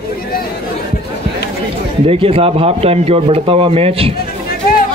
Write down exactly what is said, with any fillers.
देखिए साहब, half time की ओर बढ़ता हुआ मैच।